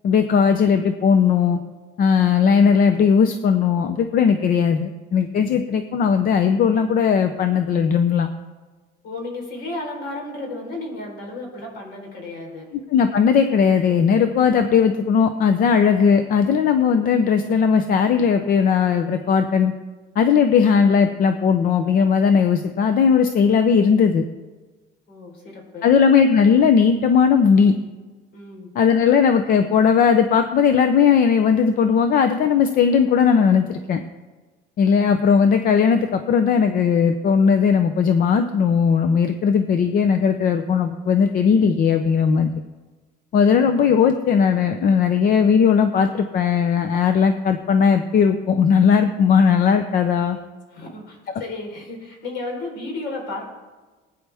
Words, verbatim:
அப்படியே காஜல் எப்படி போடணும்? அ லைனர்லாம் எப்படி யூஸ் பண்ணணும்? அப்படி கூட எனக்கு தெரியாது. எனக்கு தெரிஞ்சு இத்தனைக்கும் நான் வந்து ஐப்ரோலாம் கூட பண்ணதில்ல ட்ரிம்லாம். ஓ! நீங்க சிகை அலங்காரம்ன்றது வந்து நீங்க அந்த அளவு அப்படிலாம் பண்ணது கிடையாது. நான் பண்ணதே கிடையாது. என்ன இருக்கோ அத அப்படியே வச்சுக்கணும். அதுதான் அழகு. அதில நம்ம வந்து ட்ரெஸ்ல நம்ம சாரீல எப்படி நான் காட்டன் அதில எப்படி ஹேண்ட்லாம் எப்படிலாம் போடணும் அப்படிங்கிற மாரி தான் நான் யோசிப்பேன். அதான் என்னோட ஸ்டைலாவே இருந்தது. ஓ! சிறப்பு. அதுவும் இல்லாம எனக்கு நல்ல நீட்டமான முடி. ம். அதனால நமக்கு புடவ அது பார்க்கும்போது எல்லாருமே என்னைய வந்து இது பண்ணுவாங்க. அதுதான் நம்ம ஸ்டைலுன்னு கூட நான் நெனச்சிருக்கேன். இல்ல அப்புறம் வந்து கல்யாணத்துக்கு அப்புறம் தான் எனக்கு தோணுனது நம்ம கொஞ்சம் மாத்தணும். நம்ம இருக்கிறது பெரிய நகரத்தில இருக்கோம். நமக்கு வந்து தெரியலையே அப்படிங்கிற மாதிரி. முதல்ல ரொம்ப யோசிச்சேன் நானு. நெறைய வீடியோலாம் பார்த்துருப்பேன். ஹேர்லாம் கட் பண்ணா எப்படி இருக்கும்? நல்லா இருக்குமா? நல்லா இருக்காதா? சரி. நீங்க வந்து வீடியோல பார்த்து